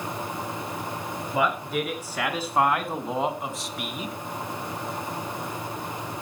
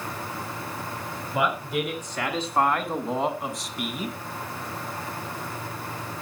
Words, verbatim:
But did it satisfy the law of speed?